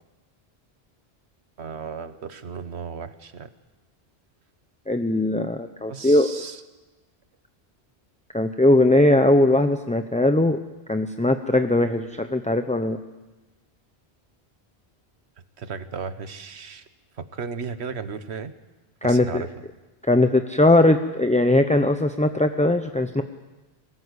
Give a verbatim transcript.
ما نقدرش نقول ان هو وحش يعني. ال- كان في بس كان في أغنية أول واحدة سمعتها له كان اسمها التراك ده وحش، مش عارف أنت عارفها ولا لأ. التراك ده وحش، فكرني بيها كده، كان بيقول فيها ايه؟ حاسس اني كانت عارفها. كانت اتشهرت، يعني هي كان أصلا اسمها التراك ده وحش، وكان اسمها